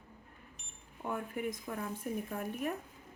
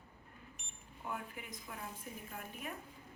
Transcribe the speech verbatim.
और फिर इसको आराम से निकाल लिया